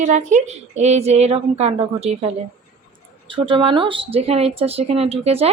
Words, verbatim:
রাখি এই যে এরকম কাণ্ড ঘটিয়ে ফেলে। ছোট মানুষ যেখানে ইচ্ছা সেখানে ঢুকে যায়।